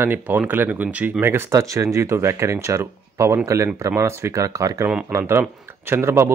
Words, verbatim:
అని పవన్ కళ్యాణ్ గురించి మెగాస్టార్ చిరంజీవితో వ్యాఖ్యానించారు. పవన్ కళ్యాణ్ ప్రమాణ స్వీకార కార్యక్రమం అనంతరం చంద్రబాబు